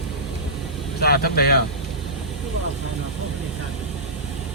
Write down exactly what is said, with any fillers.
สะอาดทั้งไหนอ่ะ